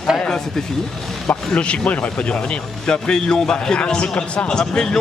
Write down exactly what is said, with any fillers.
Donc là, c'était fini. Logiquement, il n'aurait pas dû revenir. Puis après, ils l'ont embarqué dans un truc comme ça. Après, ils